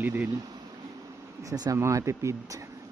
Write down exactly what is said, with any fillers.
din. Isa sa mga tipid